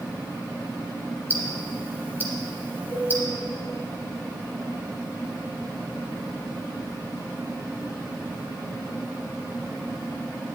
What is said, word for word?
(no speech)